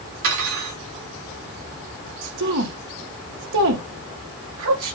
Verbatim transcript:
Stay. Stay. Hush.